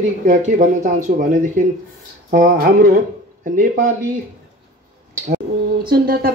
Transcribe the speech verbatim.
के भन्न चाहन्छु भनेदेखि हाम्रो नेपाली सुन्दरता